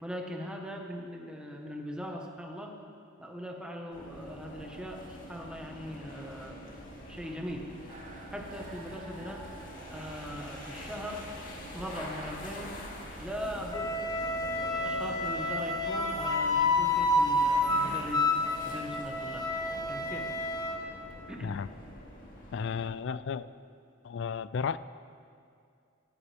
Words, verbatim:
ولكن هذا من من الوزارة سبحان الله، هؤلاء فعلوا هذه الأشياء سبحان الله، يعني شيء جميل. حتى في مدرستنا في الشهر مرة مرتين لا بد أشخاص من الوزارة يكون يشوفون كيف المدرس يدرسون الطلاب كيف. نعم. آه آه آه برأي